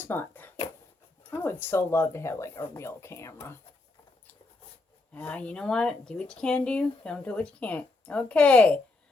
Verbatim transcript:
It's not. I would so love to have like a real camera. Uh, you know what? Do what you can do. Don't do what you can't. Okay.